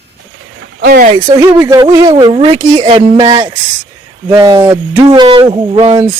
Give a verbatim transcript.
All right, so here we go. We're here with Ricky and Max, the duo who runs